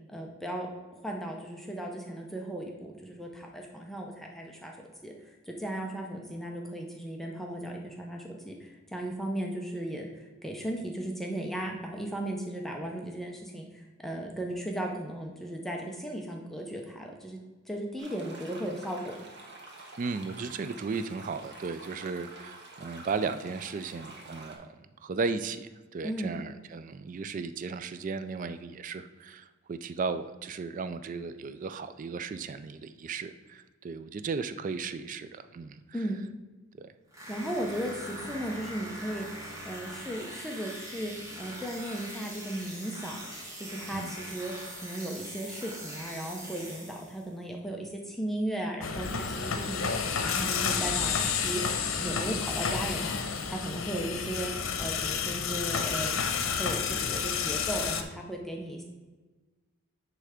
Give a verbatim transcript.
呃，不要换到就是睡觉之前的最后一步，就是说躺在床上我才开始刷手机。就既然要刷手机，那就可以其实一边泡泡脚一边刷刷手机，这样一方面就是也给身体就是减减压，然后一方面其实把玩手机这件事情，呃，跟睡觉可能就是在这个心理上隔绝开了，这是这是第一点，我觉得会有效果。嗯，我觉得这个主意挺好的，对，就是嗯，把两件事情嗯合在一起，对，这样可能一个是节省时间，另外一个也是会提高我，就是让我这个有一个好的一个睡前的一个仪式，对，我觉得这个是可以试一试的，嗯嗯，对。然后我觉得其次呢，就是你可以呃试试着去呃锻炼一下这个冥想，就是它其实可能有一些视频啊，然后会引导，它可能也会有一些轻音乐啊，然后它其实就是有，然后你可以戴上耳机，也不会吵到家人嘛，它可能会有一些呃怎么说一些呃会有自己的一个节奏，然后它会给你